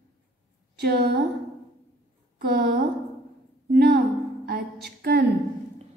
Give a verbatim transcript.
च क न अचकन।